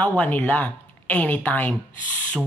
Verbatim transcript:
awa nila anytime soon.